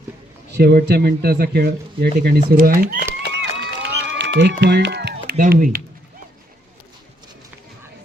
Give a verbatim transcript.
शेवटच्या मिनिटाचा खेळ या ठिकाणी सुरू आहे. एक पॉइंट दहावी.